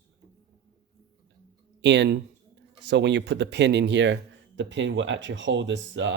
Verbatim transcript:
in. So when you put the pin in here, the pin will actually hold this uh,